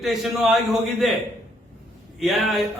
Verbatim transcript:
ಆಗಿ ಹೋಗಿದೆ.